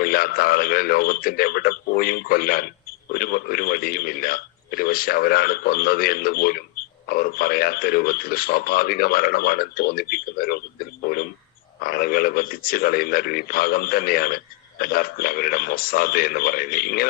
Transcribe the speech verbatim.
ഇല്ലാത്ത ആളുകളെ ലോകത്തിന്റെ എവിടെ പോയും കൊല്ലാൻ ഒരു ഒരു മടിയുമില്ല. ഒരു പക്ഷെ അവരാണ് കൊന്നത് എന്ന് പോലും അവർ പറയാത്ത രൂപത്തിൽ, സ്വാഭാവിക മരണമാണെന്ന് തോന്നിപ്പിക്കുന്ന രൂപത്തിൽ പോലും ആളുകളെ വധിച്ചു കളയുന്ന ഒരു വിഭാഗം തന്നെയാണ് യഥാർത്ഥത്തിൽ അവരുടെ മൊസാദ് എന്ന് പറയുന്നത്. ഇങ്ങനെ